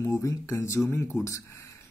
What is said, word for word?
moving, consuming goods.